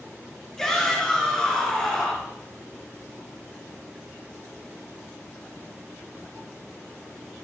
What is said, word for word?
(no speech)